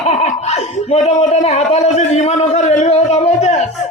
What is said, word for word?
मोठ्या मोठ्याने हाताला जे विमान वगैरे रेल्वे होत आलो